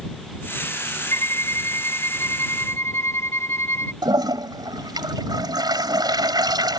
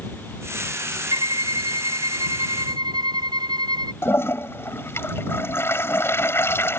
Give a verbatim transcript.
(no speech)